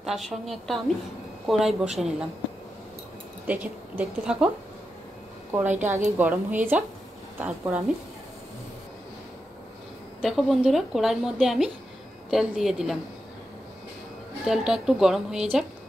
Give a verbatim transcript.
তার সঙ্গে একটা আমি কড়াই বসে নিলাম। দেখে দেখতে থাকো, কড়াইটা আগে গরম হয়ে যাক, তারপর আমি দেখো বন্ধুরা কড়াইয়ের মধ্যে আমি তেল দিয়ে দিলাম। তেলটা একটু গরম হয়ে যাক,